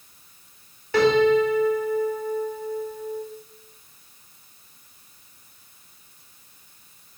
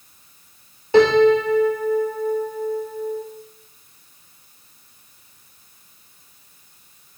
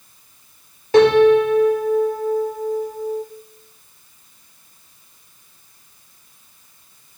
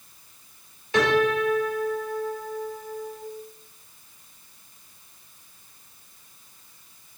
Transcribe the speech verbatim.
(no speech)